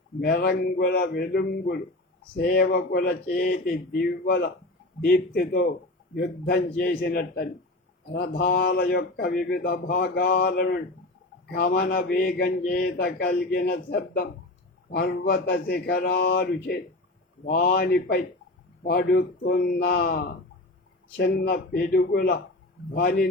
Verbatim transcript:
మెరంగుల వెలుంగులు సేవకుల చేతి దివ్వల దీప్తితో యుద్ధం చేసినట్టని రథాల యొక్క వివిధ భాగాలను గమన వేగం చేత కలిగిన శబ్దం పర్వత శిఖరాలు చే వానిపై పడుతున్న చిన్న పిడుగుల ధ్వని